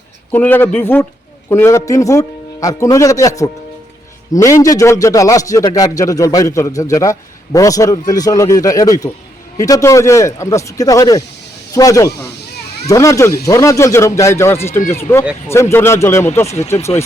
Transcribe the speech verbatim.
কোনো জায়গায় দুই ফুট, কোনো জায়গায় তিন ফুট, আর কোনো জায়গাতে এক ফুট। মেইন যে জল যেটা লাস্ট যেটা গাছ যেটা জল বাইরে যেটা বড় সর তেলিশর লগে যেটা এড হইতো, এটা তো যে আমরা কিতা হয় রে চুয়া জল, ঝর্নার জল, ঝর্নার জল যেরকম যায় যাওয়ার সিস্টেম যে ছোটো, সেম ঝর্নার জলের মতো সিস্টেম